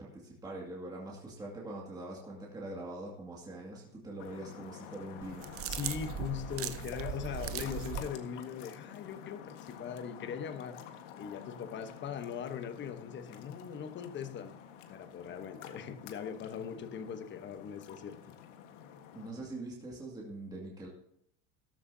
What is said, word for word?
participar y luego era más frustrante cuando te dabas cuenta que era grabado como hace años y tú te lo veías como si fuera un video. Sí, justo, era, o sea, la inocencia de un niño de, ah, yo quiero participar y quería llamar, y ya tus papás, para no arruinar tu inocencia, decían, no, no contesta. Pero pues realmente, ya había pasado mucho tiempo desde que grabaron eso, ¿cierto? No sé si viste esos de, de Nickel.